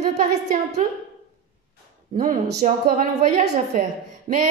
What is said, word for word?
Tu veux pas rester un peu? Non, j'ai encore un long voyage à faire. Mais